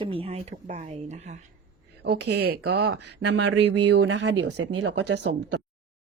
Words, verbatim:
จะมีให้ทุกใบนะคะโอเคก็นำมารีวิวนะคะเดี๋ยวเซตนี้เราก็จะส่ง